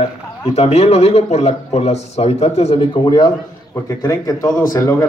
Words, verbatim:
Y también lo digo por, la, por las habitantes de mi comunidad, porque creen que todo se logra